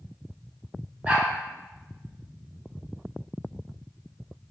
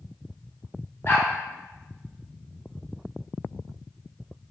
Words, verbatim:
(no speech)